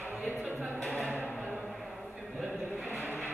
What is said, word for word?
Jetzt wird es halt